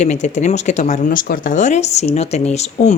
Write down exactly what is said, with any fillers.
Simplemente tenemos que tomar unos cortadores. Si no tenéis un